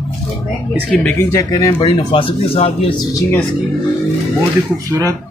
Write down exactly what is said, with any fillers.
इसकी making check करें, बड़ी नफासत के साथ ये स्टिचिंग है इसकी, बहुत ही खूबसूरत।